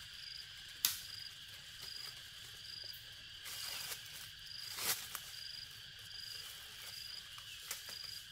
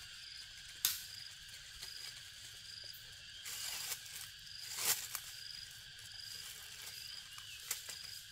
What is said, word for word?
(no speech)